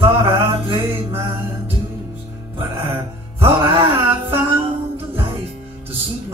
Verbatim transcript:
thought I paid my dues, but I thought I found a life to suit